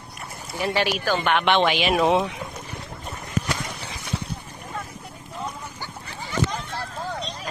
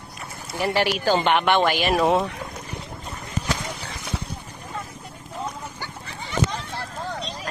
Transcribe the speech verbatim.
Ganda rito, ang babaw, ayan oh.